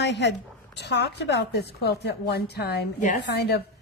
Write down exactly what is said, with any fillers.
I had talked about this quilt at one time and yes. kind of